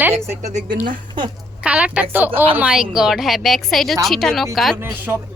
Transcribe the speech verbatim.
Back সাইডটা দেখবেন না, কালারটা তো ও মাই গড। হ্যাঁ ব্যাক সাইডে ছিটানো কাট, সব